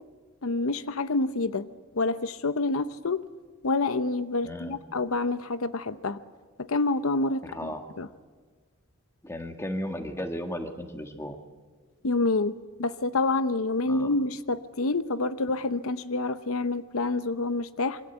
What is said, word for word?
مش في حاجة مفيدة، ولا في الشغل نفسه، ولا إني برتاح امم. أو بعمل حاجة بحبها. فكان موضوع مرهق أوي اه. بصراحة. كان كام يوم اجازه، يوم ولا اتنين في الاسبوع؟ يومين بس، طبعا اليومين دول اه. مش ثابتين، فبرضه الواحد ما كانش بيعرف يعمل بلانز وهو مرتاح.